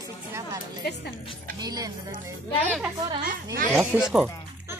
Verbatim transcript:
తీసుకో